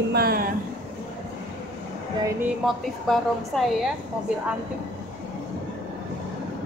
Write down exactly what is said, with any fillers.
lima. Ya ini motif barongsai ya, mobil antik.